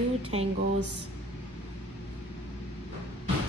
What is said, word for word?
Two tangles.